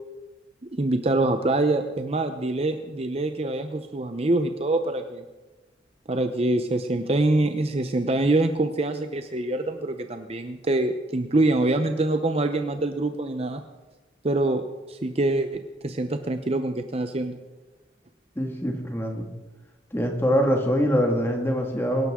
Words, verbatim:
invítalos a playa. Es más, dile, dile que vayan con sus amigos y todo para que, para que se sientan, se sientan ellos en confianza, que se diviertan, pero que también te, te incluyan. Obviamente no como alguien más del grupo ni nada, pero sí que te sientas tranquilo con qué están haciendo. Sí, sí, Fernando. Tienes toda la razón y la verdad es demasiado